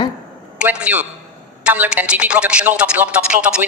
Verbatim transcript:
When new. Download N T P production all dot log dot pro dot win.